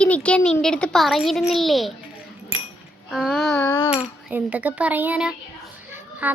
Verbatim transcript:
നിൽക്കാൻ നിൻ്റെ അടുത്ത് പറഞ്ഞിരുന്നില്ലേ? ആ എന്തൊക്കെ പറയാനാ.